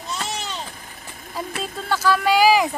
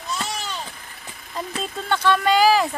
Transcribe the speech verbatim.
Andito na kami.